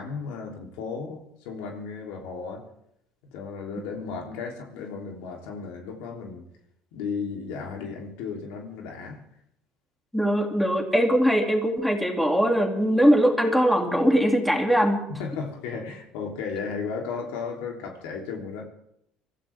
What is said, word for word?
thành phố xung quanh cái bờ hồ á, cho nên để mệt cái sắp để mọi người mệt xong rồi lúc đó mình đi dạo hay đi ăn trưa cho nó nó đã. Được, được, em cũng hay em cũng hay chạy bộ là nếu mà lúc anh có lòng rủ thì em sẽ chạy với anh. Ok, ok vậy hay quá, có có có cặp chạy chung rồi đó.